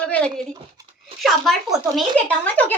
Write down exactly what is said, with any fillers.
বেড়ে গেলি সবার প্রথমেই যেটা আমার চোখে